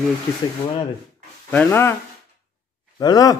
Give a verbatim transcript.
ये किससे बोला रे? बैठना बैठ दो।